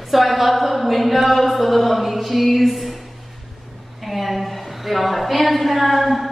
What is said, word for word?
So I love the windows, the little niches, and they all have fans in them.